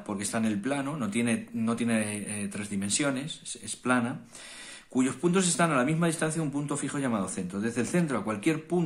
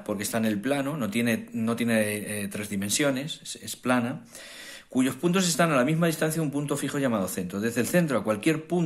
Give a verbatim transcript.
porque está en el plano, no tiene, no tiene eh, tres dimensiones, es, es plana, cuyos puntos están a la misma distancia de un punto fijo llamado centro. Desde el centro a cualquier punto